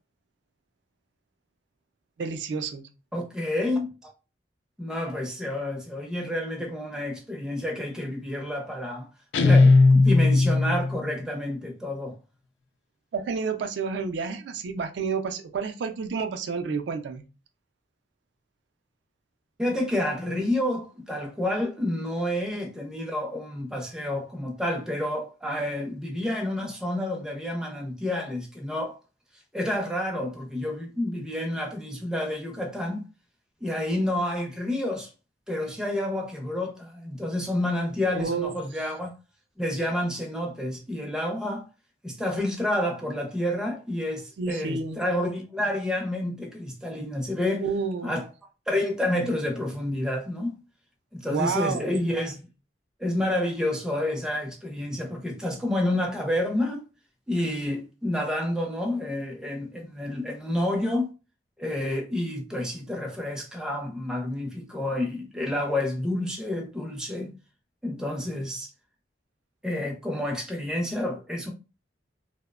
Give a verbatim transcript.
Delicioso. Ok. No, pues se, o- se oye realmente como una experiencia que hay que vivirla para re- dimensionar correctamente todo. ¿Has tenido paseos en viajes así? ¿Has tenido paseo? ¿Cuál fue tu último paseo en Río? Cuéntame. Fíjate que a Río tal cual no he tenido un paseo como tal, pero eh, vivía en una zona donde había manantiales, que no era raro porque yo vi- vivía en la península de Yucatán y ahí no hay ríos, pero sí hay agua que brota. Entonces son manantiales, son ojos de Uf, agua, les llaman cenotes y el agua está filtrada por la tierra y es sí, eh, sí. extraordinariamente cristalina. Se ve Uf, a treinta metros de profundidad, ¿no? Entonces, es, wow. y es, es maravilloso esa experiencia porque estás como en una caverna y nadando, ¿no? Eh, en, en el- en un hoyo eh, y pues sí te refresca, magnífico y el agua es dulce, dulce. Entonces, eh, como experiencia es